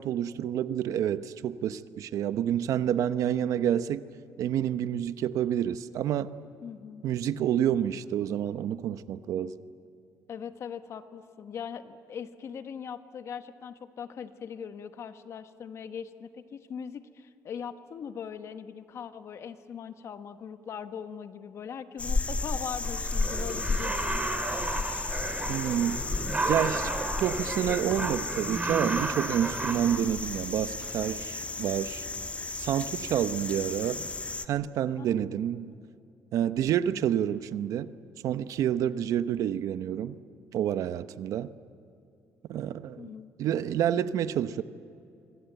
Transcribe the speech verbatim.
oluşturulabilir. Evet, çok basit bir şey ya. Bugün sen de ben yan yana gelsek eminim bir müzik yapabiliriz. Ama Hı hı. müzik oluyor mu işte, o zaman onu konuşmak lazım. Evet evet haklısın. Yani eskilerin yaptığı gerçekten çok daha kaliteli görünüyor karşılaştırmaya geçtiğinde. Peki hiç müzik e, yaptın mı böyle, ne bileyim, cover, enstrüman çalma, gruplarda olma gibi böyle? Herkes mutlaka vardır çünkü böyle bir deneyim. Hmm. Ya hiç profesyonel olmadı tabii ki ama birçok enstrüman denedim ya. Bas gitar var. Santur çaldım bir ara. Handpan denedim. Ee, Didgeridoo çalıyorum şimdi. Son iki yıldır didgeridoo ile ilgileniyorum. O var hayatımda. Ee, Hı hı. ilerletmeye çalışıyorum.